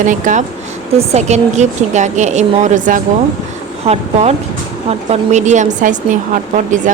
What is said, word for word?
cup. The second gift hingake imo rojago hot pot hot pot medium size ni hot pot dijak